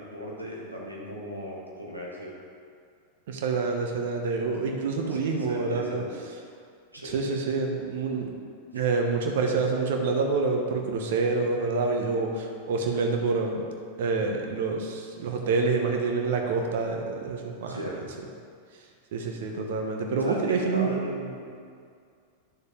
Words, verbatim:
Onde a mismo comercio. Sagrada, sagrada. O- Incluso turismo, Sí, ¿verdad? eso. Sí, sí, sí. Mu- eh, muchos países hacen mucha plata por, por cruceros, ¿verdad? O, o simplemente por eh, los, los hoteles y demás que tienen en la costa de, de sus mares. Sí, Sí, sí, sí, totalmente. Pero vos ¿sabes tenés qué? un... Ahora